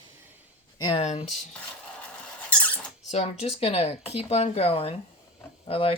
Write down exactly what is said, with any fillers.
And so I'm just going to keep on going. I like